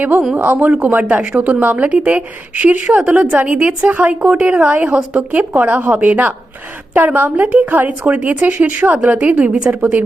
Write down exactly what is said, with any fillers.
এবং অমল কুমার দাস। নতুন মামলাটিতে শীর্ষ আদালত জানিয়ে দিয়েছে হাইকোর্টের রায়ে হস্তক্ষেপ করা হবে না। তার মামলাটি খারিজ করে দিয়েছে শীর্ষ আদালতের দুই বিচারপতির